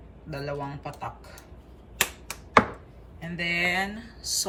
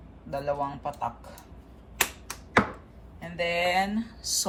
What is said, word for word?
dalawang patak. And then, so